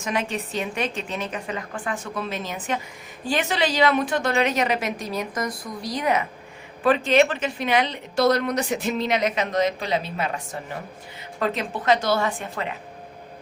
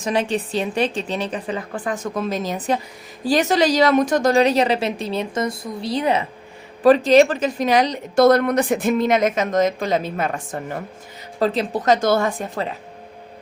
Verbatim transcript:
persona que siente que tiene que hacer las cosas a su conveniencia y eso le lleva a muchos dolores y arrepentimiento en su vida. ¿Por qué? Porque al final todo el mundo se termina alejando de él por la misma razón, ¿no? Porque empuja a todos hacia afuera.